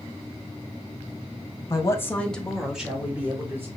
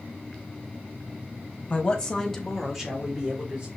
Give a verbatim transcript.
By what sign tomorrow shall we be able to